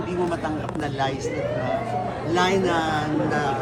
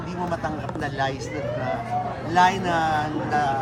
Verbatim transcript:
Hindi mo matanggap na lies na, lie na, na